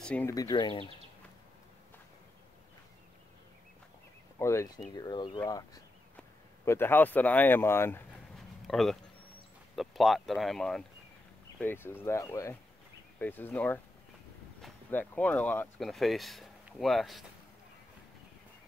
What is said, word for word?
seem to be draining. Or they just need to get rid of those rocks. But the house that I am on, or the, the plot that I'm on, faces that way. Faces north. That corner lot's going to face west.